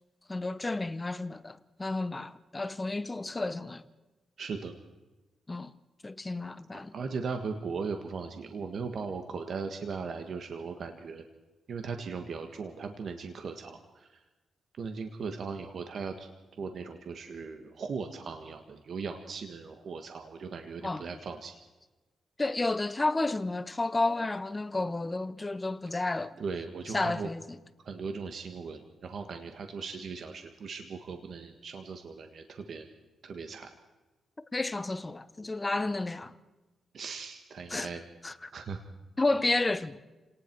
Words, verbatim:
很多证明啊什么的，很很麻烦，要重新注册，相当于，是的，嗯，就挺麻烦的。而且他回国也不放心，我没有把我狗带到西班牙来，就是我感觉，因为它体重比较重，它不能进客舱，不能进客舱以后，它要做那种就是货舱一样的，有氧气的那种货舱，我就感觉有点不太放心。对，有的它会什么超高温，然后那狗狗都就都不在了，对，我就下了看过飞机。很多这种新闻，然后感觉他坐十几个小时，不吃不喝，不能上厕所，感觉特别特别惨。它可以上厕所吧？它就拉在那里啊，他应该它会憋着什么？